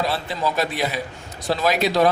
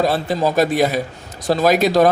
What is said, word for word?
अंतिम मौका दिया है। सुनवाई के दौरान